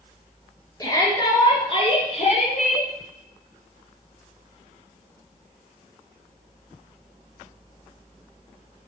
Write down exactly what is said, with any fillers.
ten dollars? Are you kidding me?